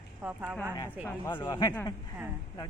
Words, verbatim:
พอภาวะเกษตรอินทรีย์เรา